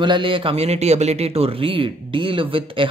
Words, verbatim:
Similarly, a community ability to read, deal with a